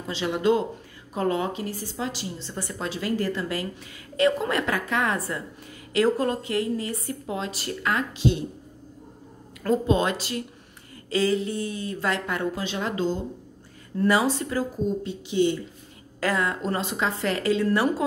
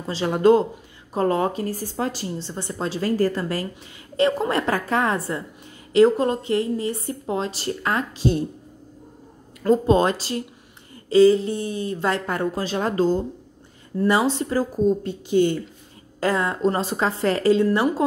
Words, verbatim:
no congelador, coloque nesses potinhos. Você pode vender também. Eu, como é para casa, eu coloquei nesse pote aqui. O pote, ele vai para o congelador. Não se preocupe que uh, o nosso café, ele não